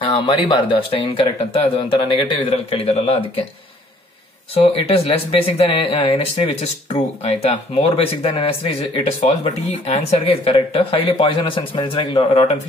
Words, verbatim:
ಮರಿಬಾರ್ದು ಅಷ್ಟೇ, ಇನ್ಕರೆಕ್ಟ್ ಅಂತ. ಅದು ಒಂಥರ ನೆಗೆಟಿವ್ ಇದ್ರಲ್ಲಿ ಕೇಳಿದಾರಲ್ಲ ಅದಕ್ಕೆ. So it is less basic Dhan N S three which is true, ಆಯ್ತಾ. More basic Dhan N S three it is false, but ಈ ಆನ್ಸರ್ಗೆ ಇದು correct. Highly poisonous and smells like rotten fish